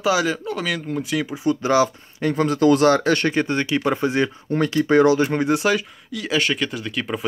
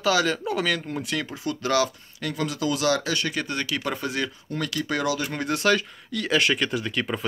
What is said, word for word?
batalha, novamente muito simples, Foot Draft, em que vamos então usar as chaquetas aqui para fazer uma equipa Euro dois mil e dezasseis e as chaquetas daqui para fazer